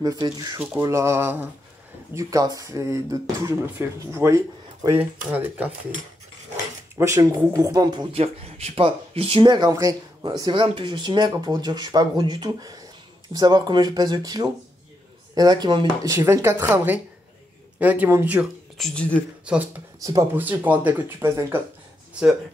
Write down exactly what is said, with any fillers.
je me fais du chocolat, du café, de tout je me fais. Vous voyez, vous voyez, regardez, café. Moi je suis un gros gourmand pour dire, je sais pas, je suis maigre en vrai. C'est vrai un peu, je suis maigre pour dire que je suis pas gros du tout. Vous savoir combien je pèse de kilos? Il y en a qui m'ont mis, j'ai vingt-quatre ans en vrai. Il y en a qui vont me dire, tu te dis, c'est pas possible quand que tu pèses vingt-quatre.